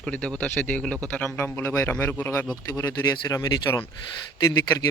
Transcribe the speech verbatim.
করি দেবতা সে দিয়েগুলো কথা রাম রাম বলে ভাই রামের গুরগার ভক্তি ভরে ধরিয়াছে রামেরই চরণ তিন দিককার